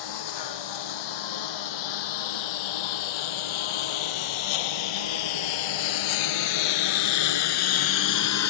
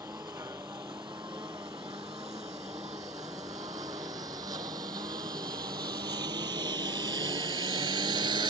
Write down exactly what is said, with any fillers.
(no speech)